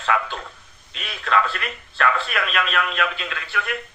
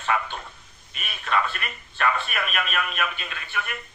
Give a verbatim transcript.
Satu. Di kenapa sih nih? Siapa sih yang yang yang yang bikin gede kecil sih?